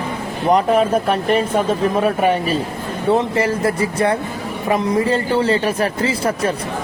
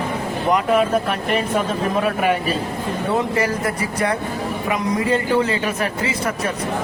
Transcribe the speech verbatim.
What are the contents of the femoral triangle? Don't tell the zigzag. From medial to lateral side, three structures.